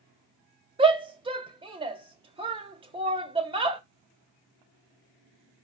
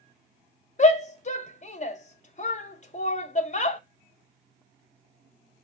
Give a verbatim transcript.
Mister Penis turned toward the mountain.